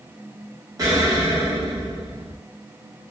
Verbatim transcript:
(no speech)